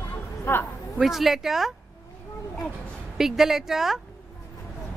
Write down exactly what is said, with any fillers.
Which letter? H. Pick the letter.